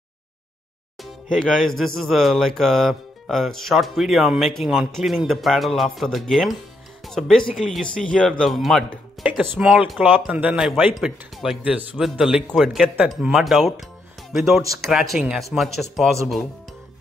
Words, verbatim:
Hey guys, this is a, like a, a short video I'm making on cleaning the paddle after the game. So basically you see here the mud. Take a small cloth and then I wipe it like this with the liquid. Get that mud out without scratching as much as possible.